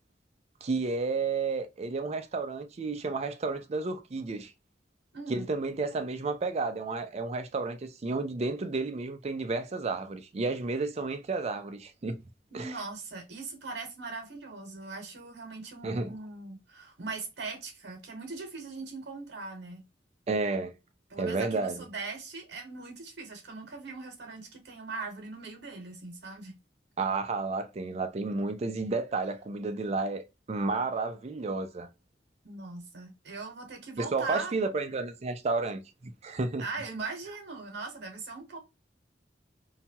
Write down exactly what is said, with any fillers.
que é, ele é um restaurante, chama Restaurante das Orquídeas, que ele Uhum. também tem essa mesma pegada. É um, é um restaurante assim, onde dentro dele mesmo tem diversas árvores, e as mesas são entre as árvores. Nossa, isso parece maravilhoso. Eu acho realmente um- um- uma estética que é muito difícil a gente encontrar, né? É, Pelo é menos aqui no verdade. Sudeste é muito difícil. Acho que eu nunca vi um restaurante que tenha uma árvore no meio dele, assim, sabe? Ah, lá tem, lá tem muitas e detalhe, a comida de lá é maravilhosa. Nossa, eu vou ter que O pessoal faz voltar. fila para entrar nesse restaurante. Ah, eu imagino. Nossa, deve ser um